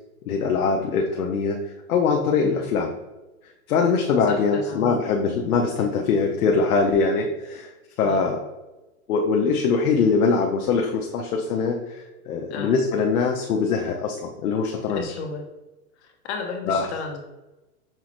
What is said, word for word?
اللي هي الألعاب الإلكترونية أو عن طريق الأفلام. فأنا مش تبع صح جيمز، ما كلامك. بحب ال- ما بستمتع فيها كتير لحالي يعني. ف آه، و- والإشي الوحيد اللي بلعبه وصل لي خمستاشر سنة آه، آه، بالنسبة للناس هو بزهق أصلا، اللي هو الشطرنج. إيش هو؟ أنا باحب ف- الشطرنج.